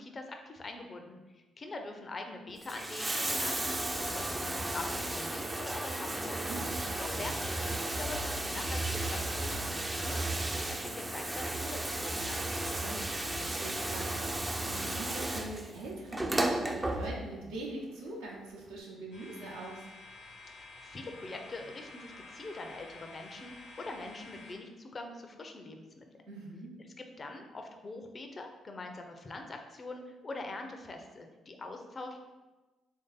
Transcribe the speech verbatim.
Kitas aktiv eingebunden. Kinder dürfen eigene Beete anlegen und Rasen mähen oder auch basteln. Dort lernen sie künstlerische und nachhaltige Landwirtschaft. Und entwickeln gleichzeitig Leuten mit wenig Zugang zu frischem Gemüse aus. Viele Projekte richten sich gezielt an ältere Menschen oder Menschen mit wenig Zugang zu frischen Lebensmitteln. Mhm. Es gibt dann oft Hochbeete, gemeinsame Pflanzaktionen oder Erntefeste, die Austausch